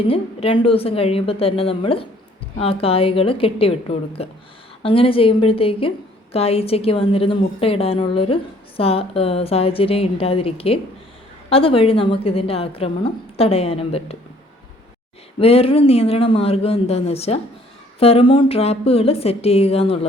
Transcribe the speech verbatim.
കഴിഞ്ഞ് രണ്ട് ദിവസം കഴിയുമ്പോൾ തന്നെ നമ്മൾ ആ കായ്കൾ കെട്ടിവിട്ട് കൊടുക്കുക. അങ്ങനെ ചെയ്യുമ്പോഴത്തേക്ക് കായ്ച്ചയ്ക്ക് വന്നിരുന്ന് മുട്ടയിടാനുള്ളൊരു സാ സാഹചര്യം ഇല്ലാതിരിക്കുകയും അതുവഴി നമുക്കിതിൻ്റെ ആക്രമണം തടയാനും പറ്റും. വേറൊരു നിയന്ത്രണ മാർഗം എന്താണെന്ന് വെച്ചാൽ ഫെറമോൺ ട്രാപ്പുകൾ സെറ്റ് ചെയ്യുക എന്നുള്ളത്.